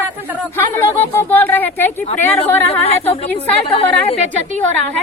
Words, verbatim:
हम लोगों को बोल रहे थे कि प्रेयर हो रहा है तो इंसल्ट हो रहा है, बेइज्जती हो रहा है।